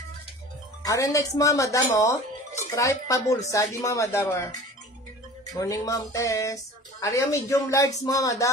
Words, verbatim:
Are next mama damo. Stripe pabulsa di mama damo. Morning ma'am Tess. Are medium large mama damo.